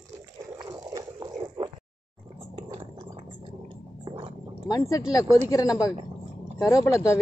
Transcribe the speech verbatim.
மண் சட்டியில் கொதிக்கிற நம்ம கருவேப்பிலை துவை